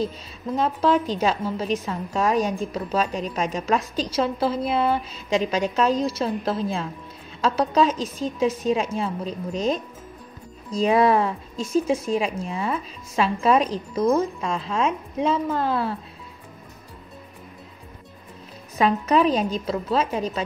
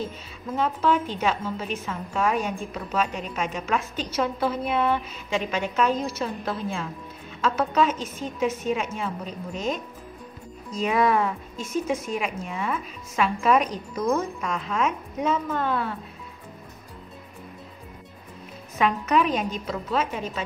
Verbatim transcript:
Mengapa tidak membeli sangkar yang diperbuat daripada plastik contohnya, daripada kayu contohnya? Apakah isi tersiratnya, murid-murid? Ya, isi tersiratnya sangkar itu tahan lama. Sangkar yang diperbuat daripada